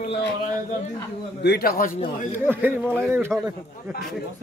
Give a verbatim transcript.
दुईटा खसी मलाई नै उठाउने